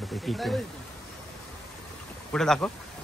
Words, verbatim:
पुढे दाखव.